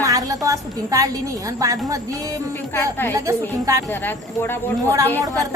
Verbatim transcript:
मारलं तो शूटिंग काढली नाही आणि बाद मध्ये लगेच शूटिंग काढ मोडा मोड करत